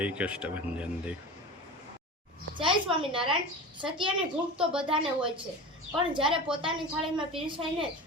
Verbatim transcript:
કષ્ટભંજન દેવ. જય સ્વામિનારાયણ. સત્યની ભૂખ તો બધાને હોય છે, પણ જ્યારે પોતાની થાળીમાં પીરસાઈને